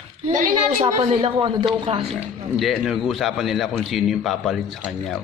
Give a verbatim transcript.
Nag-uusapan nila kung ano daw kaso. Hindi, nag-uusapan nila kung sino yung papalit sa kanya.